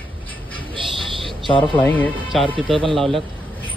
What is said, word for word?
चार फ्लाइंग आहे, चार तिथं पण लावल्यात.